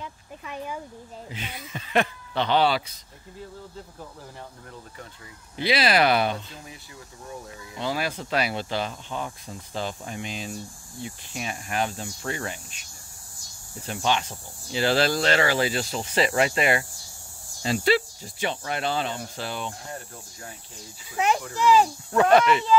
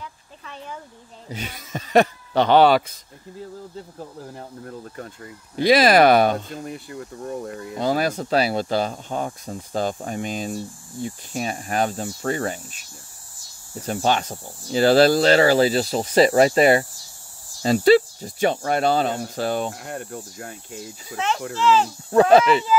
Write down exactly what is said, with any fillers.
Yep, the coyotes ate them. The hawks. It can be a little difficult living out in the middle of the country. That's yeah. The, that's the only issue with the rural areas. Well, and that's the thing with the hawks and stuff. I mean, you can't have them free range. Yeah. It's impossible. You know, they literally just will sit right there and doop, just jump right on yeah, them. So I had to build a giant cage, put a footer in. Right.